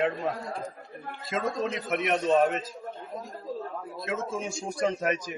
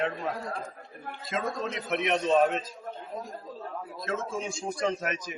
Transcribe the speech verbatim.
ખેડૂતોની ફરિયાદો આવે છે, ખેડૂતોનું શોષણ થાય છે,